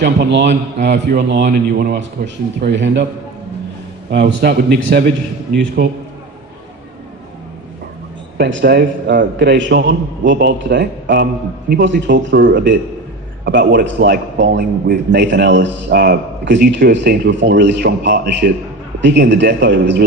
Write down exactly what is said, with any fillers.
Jump online. Uh, if you're online and you want to ask a question, throw your hand up. Uh, we'll start with Nick Savage, News Corp. Thanks, Dave. Uh, G'day, Sean. Will bowled today. Um, can you possibly talk through a bit about what it's like bowling with Nathan Ellis? Uh, because you two have seemed to have formed a really strong partnership, particularly in the death overs.